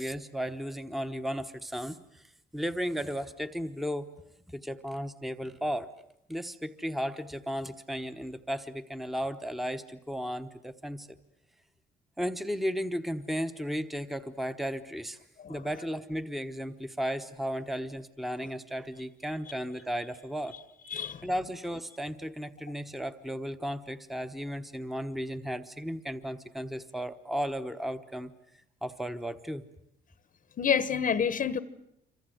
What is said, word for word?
years while losing only one of its own, delivering a devastating blow to Japan's naval power. This victory halted Japan's expansion in the Pacific and allowed the Allies to go on to the offensive, eventually leading to campaigns to retake occupied territories. The Battle of Midway exemplifies how intelligence, planning, and strategy can turn the tide of a war. It also shows the interconnected nature of global conflicts, as events in one region had significant consequences for all over outcome of World War two. Yes, in addition to